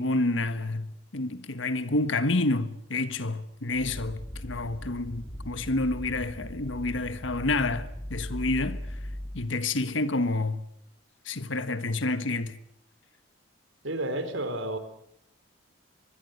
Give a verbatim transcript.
ninguna- que no hay ningún camino hecho en eso, que no, que un- como si uno no hubiera deja- no hubiera dejado nada de su vida y te exigen como si fueras de atención al cliente. Sí, de hecho,